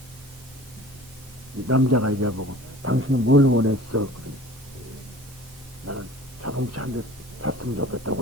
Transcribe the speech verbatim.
남자가 이래 보고 당신은 뭘 원했어? 그래. 나는 자동차 한 대 탔으면 좋겠다고